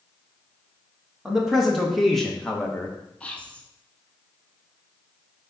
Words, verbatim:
On the present occasion, however, Yes.